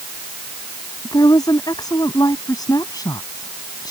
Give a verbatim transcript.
There was an excellent light for snapshots.